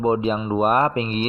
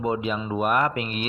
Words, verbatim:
bodi yang dua, pinggir